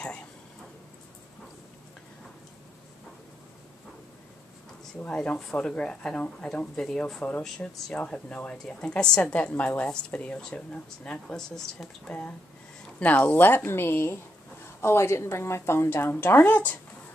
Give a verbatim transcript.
Okay. See why I don't photograph, I don't, I don't video photo shoots? Y'all have no idea. I think I said that in my last video too. Now his necklace is tipped back. Now let me, oh, I didn't bring my phone down. Darn it!